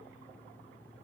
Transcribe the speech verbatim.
(no speech)